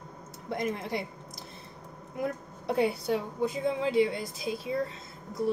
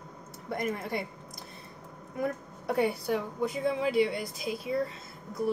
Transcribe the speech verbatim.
But anyway, okay. I'm gonna. Okay, so what you're gonna want to do is take your glue.